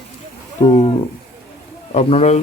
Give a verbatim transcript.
তো আপনারা